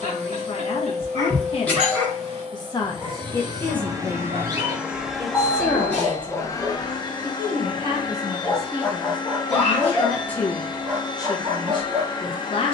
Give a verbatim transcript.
stories by Adam's own pen. Besides, it isn't Ladybug. It's Sarah Lansing. If eating half as much as he does, enjoy that too. She finished with flash.